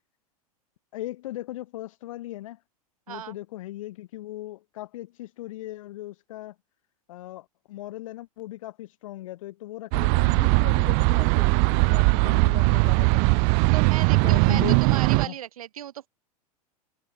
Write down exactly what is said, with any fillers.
एक तो देखो जो फर्स्ट वाली है ना, वो तो हाँ। देखो है ही है, क्योंकि वो काफी अच्छी स्टोरी है, और जो उसका मॉरल है ना वो भी काफी स्ट्रांग है, तो एक तो वो रख लेते हैं। और सेकंड वाली जो तुमने ग्राफिकल डिजाइन वगैरह की है। तो मैं देखती हूँ, मैं तो तुम्हारी वाली रख लेती हूँ तो।